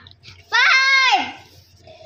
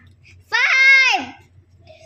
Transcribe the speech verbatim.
five